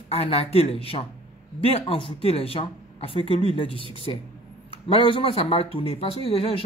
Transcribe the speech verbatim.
arnaquer les gens, bien envoûter les gens afin que lui, il ait du succès. Malheureusement, ça a mal tourné parce que les gens